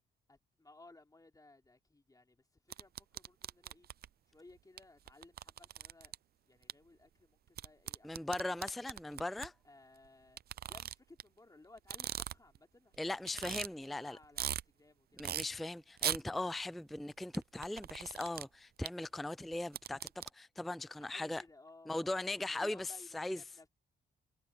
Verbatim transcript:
أت- ما اه لا المية ده ده اكيد يعني، بس الفكرة بفكر برضه ان انا ايه شوية كده اتعلم حبة عشان انا يعني غاوي الاكل، ممكن بقى ايه من اعمل بره مثلا، من بره. آه لا مش فكرة من بره، اللي هو اتعلم طبخ عامة عشان لا مش ابقى فاهمني، لا لا لا. منزلها على انستجرام وكده. م- مش فاهم انت اه حابب انك انت تتعلم بحيث اه تعمل القنوات اللي هي بتاعة الطبخ. طبعا دي قناة حاجة حاجة كده اه اه موضوع اه ناجح واللي قوي، هو بقى بس يبقى فيها عايز. بنفسي.